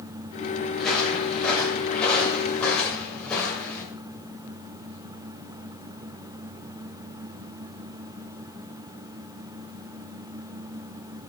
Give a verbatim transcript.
(no speech)